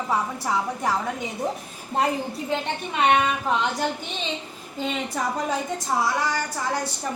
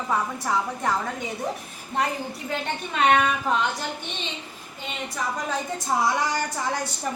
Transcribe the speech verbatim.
పాపం చేపలు తేవడం లేదు. మా యూకి బేటకి మా కాజల్కి చేపలు అయితే చాలా చాలా ఇష్టం.